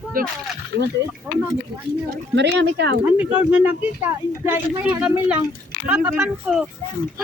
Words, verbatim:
Okay. You want to eat? Mariam, ikaw? Hindi ko na nakita. Hindi kami lang. Kapapan ko.